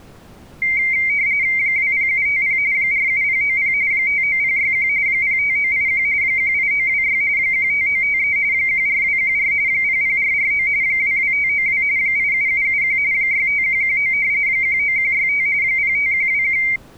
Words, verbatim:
(no speech)